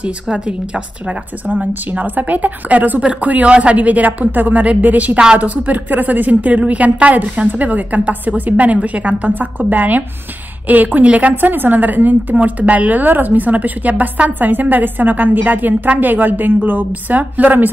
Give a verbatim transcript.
Sì, scusate l'inchiostro ragazzi, sono mancina, lo sapete. Ero super curiosa di vedere appunto come avrebbe recitato, super curiosa di sentire lui cantare perché non sapevo che cantasse così bene, invece canta un sacco bene. E quindi le canzoni sono veramente molto belle, loro mi sono piaciuti abbastanza, mi sembra che siano candidati entrambi ai Golden Globes. Loro mi